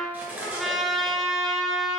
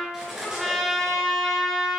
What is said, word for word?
(no speech)